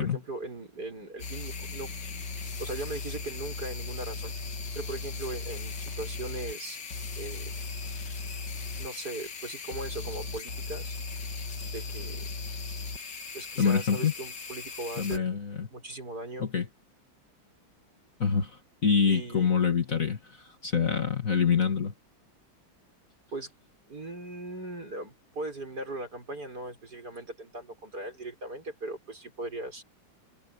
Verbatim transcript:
por ejemplo, en, en el fin, no, o sea, ya me dijiste que nunca en ninguna razón, pero por ejemplo, en, en situaciones, eh, no sé, pues sí, como eso, como políticas, de que, pues quizás sabes que un político va a hacer Dame... muchísimo daño. Ok. Ajá. ¿Y, y cómo lo evitaría? O sea, eliminándolo. Pues, mmm, puedes eliminarlo en la campaña, no específicamente atentando contra él directamente, pero pues sí podrías